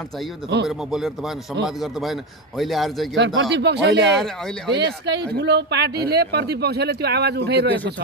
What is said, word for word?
चाहियो नि त तपाईहरुमा बोलेर त भएन संवाद गर्दा भएन अहिले आएर चाहिँ के भन्दा प्रतिपक्षले देशकै ठूलो पार्टीले प्रतिपक्षले त्यो आवाज उठाइरहेको छ